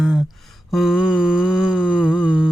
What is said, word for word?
ఓ